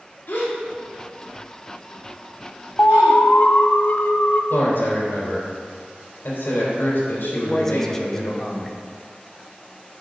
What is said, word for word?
Florence, I remember, had said at first that she It would was his remain in the chosen Middle. home.